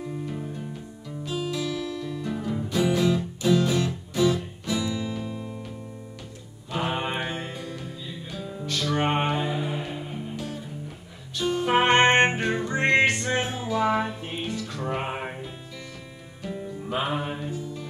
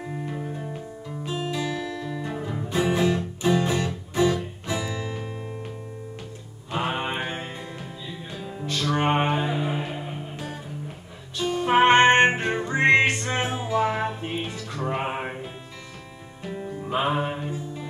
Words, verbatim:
Try to find a reason why these crimes of mine